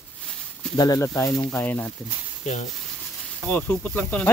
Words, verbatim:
Dalala tayo nung kaya natin. Kaya ako, supot lang to na